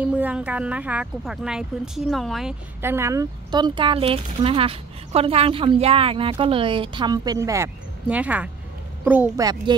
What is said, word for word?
เมืองกันนะคะปลูกผักในพื้นที่น้อยดังนั้นต้นกล้าเล็กนะคะค่อนข้างทำยากนะก็เลยทำเป็นแบบนี้ค่ะปลูกแบบใ